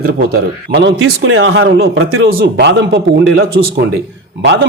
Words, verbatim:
నిద్రపోతారు. మనం తీసుకునే ఆహారంలో ప్రతిరోజు బాదం పప్పు ఉండేలా చూసుకోండి. బాదం